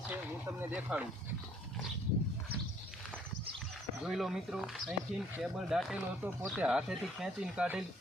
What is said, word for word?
હું તમને દેખાડું. જોઈ લો મિત્રો, અહીંથી કેબલ દાટેલો હતો, પોતે હાથેથી ખેંચીને કાઢેલ